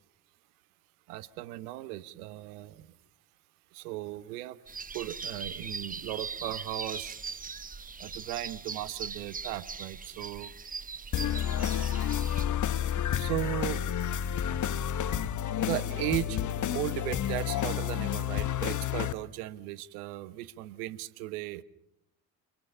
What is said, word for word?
As per my knowledge, uh, so we have put uh, in lot of uh, hours uh, to grind to master the craft, right? So, so the age-old debate that's hotter than ever, right? The expert or journalist, uh, which one wins today?